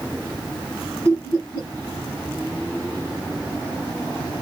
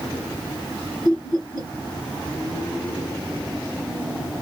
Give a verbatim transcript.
(no speech)